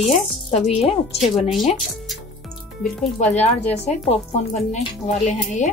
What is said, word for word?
ये तभी ये अच्छे बनेंगे। बिल्कुल बाजार जैसे पॉपकॉर्न बनने वाले हैं ये।